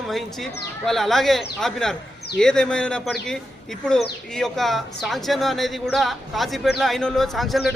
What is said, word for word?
వహించి వాళ్ళు అలాగే ఆపినారు. ఏదేమైనప్పటికీ ఇప్పుడు ఈ యొక్క శాంక్షన్ అనేది కూడా కాజీపేటలో అయిన వాళ్ళు శాంక్షన్